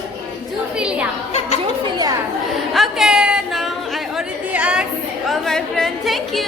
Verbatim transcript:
Zoophilia. Zoophilia. Okay, now I already asked all my friends. Thank you.